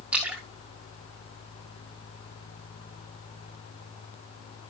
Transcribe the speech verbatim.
(no speech)